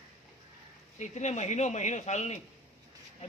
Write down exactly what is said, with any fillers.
इतने महीनों महीनों साल नहीं